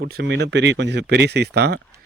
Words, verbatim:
பிடிச்ச மீன் பெரிய கொஞ்சம் பெரிய சைஸ் தான்.